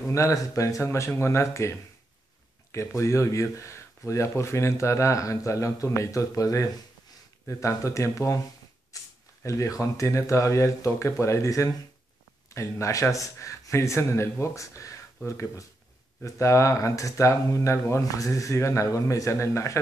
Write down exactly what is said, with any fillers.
una de las experiencias más chingonas que, que he podido vivir, pues ya por fin entrar a, a entrarle a un torneito después de, de tanto tiempo. El viejón tiene todavía el toque, por ahí dicen, el Nashas, me dicen en el box, porque pues estaba, antes estaba muy nalgón, no sé si sigan nalgón, me decían el Nashas.